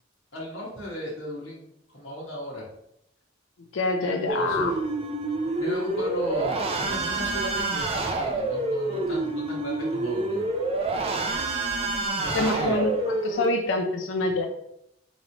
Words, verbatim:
Al norte de, de Dublín, como a una hora. Ya, ya, ya. Ah, Vivo en un pueblo, en una, en una ciudad pequeña, pequeña, no, no, no tan, no tan grande como Dublín. ya más o menos cuántos habitantes son allá.